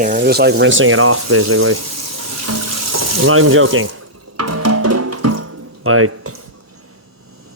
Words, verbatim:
Yeah, I'm just like rinsing it off, basically. I'm not even joking. Like,